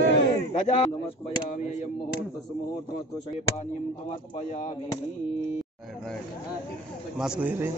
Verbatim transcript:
गजा नमस्पयामि यं मुहूर्तस्य मुहूर्तमस्तु संगे पानीयं समर्पयामि। मास्क ले रहे